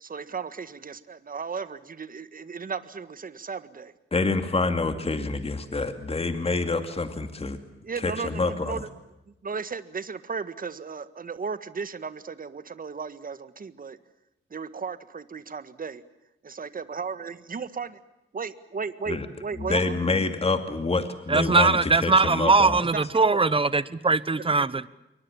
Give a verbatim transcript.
So they found occasion against that. Now, however, you did it, it did not specifically say the Sabbath day. They didn't find no occasion against that. They made up something to yeah, catch no, no, him no, up no, on no, it. No, they said they said a prayer because uh, in the oral tradition, I mean, it's like that, which I know a lot of you guys don't keep, but they're required to pray three times a day. It's like that. But however, you will find it. Wait, wait, wait, wait, wait. They made up what that's they not wanted a, to that's not a law under the Torah though that you pray three times a